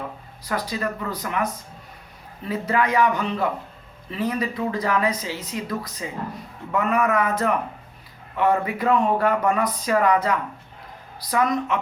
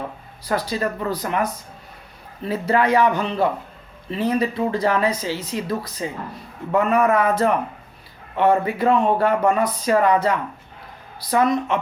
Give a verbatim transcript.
षष्ठी तत्पुरुष समास। निद्रा या भंग, नींद टूट जाने से, इसी दुख से। वन राज और विग्रह होगा वनस्य राजा। सन